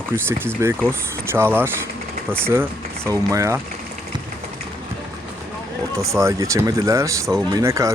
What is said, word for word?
dokuz yüz sekiz Beykoz Çağlar pası savunmaya. Orta sahaya geçemediler. Savunma yine karşı.